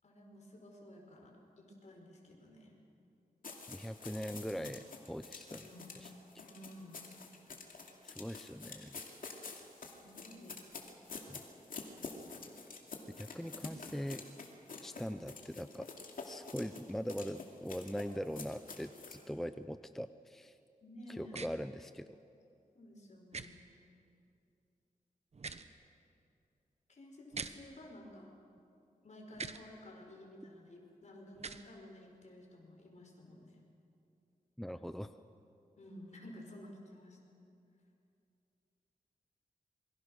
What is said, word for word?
あれもすごそうやから行きたいんですけどね。にひゃくねんぐらい放置したの、うん、すごいですよね。で逆に完成したんだって、なんかすごいまだまだ終わらないんだろうなってずっと前に思ってた記憶があるんですけど、建設性がなんか毎回変わるからいいみたいなね、なんか何回もね言ってる人もいましたもんね。なるほど。うん、なんかそんな聞きました。